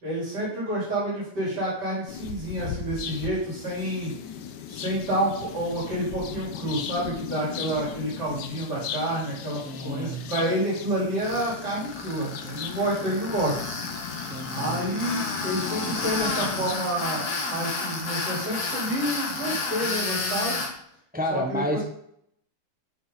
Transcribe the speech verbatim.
Ele sempre gostava de deixar a carne cinzinha assim, desse jeito, sem sem estar um, um, aquele pouquinho cru, sabe? Que dá aquela, aquele caldinho da carne, aquela coisa. Para ele aquilo ali é a carne crua. Ele não gosta, ele não gosta. Aí ele sempre fez dessa forma mais cinzinha. Eu sempre comi, gostei, né? Gostava. Cara, mas...